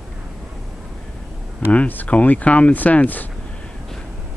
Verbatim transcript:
Uh, it's only common sense.